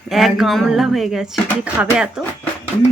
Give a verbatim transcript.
এক গামলা হয়ে গেছে। কি খাবে এত?